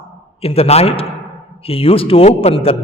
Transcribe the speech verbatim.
In the night, he used to open the